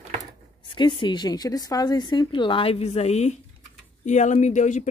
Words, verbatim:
Esqueci, gente. Eles fazem sempre lives aí. E ela me deu de